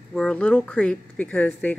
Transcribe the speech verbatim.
were a little creeped because they